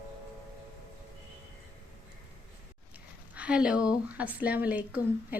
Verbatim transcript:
Hello, അസ്സലാമു അലൈക്കും.